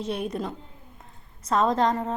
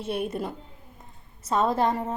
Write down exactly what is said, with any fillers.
చేయుదును. సావధానురా